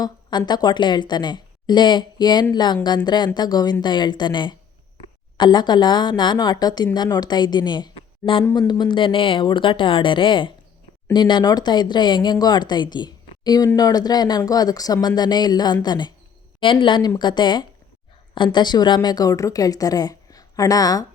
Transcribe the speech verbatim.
ಅಂತ ಕ್ವಾಟ್ಲೆ ಹೇಳ್ತಾನೆ. ಲೇ ಏನ್ಲ ಹಂಗಂದ್ರೆ ಅಂತ ಗೋವಿಂದ ಹೇಳ್ತಾನೆ. ಅಲ್ಲ ಕಲ, ನಾನು ಆಟೋದಿಂದ ನೋಡ್ತಾ ಇದ್ದೀನಿ, ನನ್ನ ಮುಂದೆ ಮುಂದೆನೇ ಹುಡುಗಾಟ ಆಡ್ಯಾರೆ, ನಿನ್ನ ನೋಡ್ತಾ ಇದ್ರೆ ಹೆಂಗೆಂಗೋ ಆಡ್ತಾ ಇದ್ದಿ, ಇವನ್ ನೋಡಿದ್ರೆ ನನಗೂ ಅದಕ್ಕೆ ಸಂಬಂಧನೇ ಇಲ್ಲ ಅಂತಾನೆ. ಏನ್ಲ ನಿಮ್ಮ ಕತೆ ಅಂತ ಶಿವರಾಮೇಗೌಡರು ಕೇಳ್ತಾರೆ. ಅಣ್ಣ